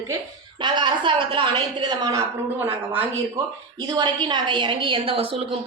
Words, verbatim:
நாங்கள் அரசாங்கத்தில் அனைத்து விதமான அப்ரூவ்டும் நாங்கள் வாங்கியிருக்கோம். இது வரைக்கும் நாங்கள் இறங்கி எந்த வசூலுக்கும்